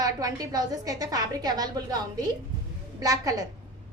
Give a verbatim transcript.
Twenty బ్లౌజెస్కి అయితే fabric అవైలబుల్గా ఉంది. Black colour